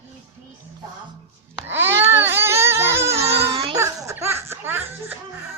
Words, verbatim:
Please stop.